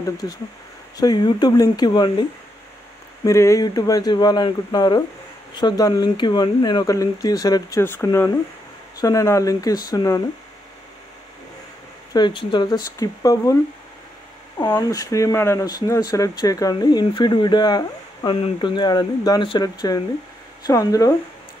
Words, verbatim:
తీసుకో. So YouTube link ఇవ్వండి, మీరు ఏ యూట్యూబ్ అయితే ఇవ్వాలనుకుంటున్నారో సో దాని లింక్ ఇవ్వండి. నేను ఒక లింక్ సెలెక్ట్ చేసుకున్నాను. సో నేను ఆ లింక్ ఇస్తున్నాను. సో ఇచ్చిన తర్వాత స్కిప్పబుల్ ఆన్ స్ట్రీమ్ యాడ్ అని వస్తుంది, అది సెలెక్ట్ చేయకండి. ఇన్ఫీడ్ వీడియో అని ఉంటుంది యాడ్ అని, దాన్ని సెలెక్ట్ చేయండి. సో అందులో